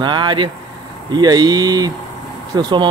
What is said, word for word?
na área e aí transformar